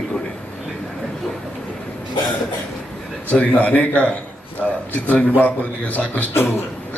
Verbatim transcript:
sir, ಇನ್ನು ಅನೇಕ ಚಿತ್ರ ನಿರ್ಮಾಪಕರಿಗೆ ಸಾಕಷ್ಟು